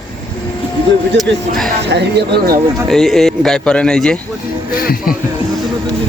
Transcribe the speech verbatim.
এই গাইপারেন এই যে